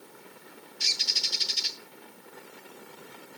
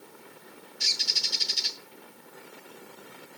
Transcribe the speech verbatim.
(no speech)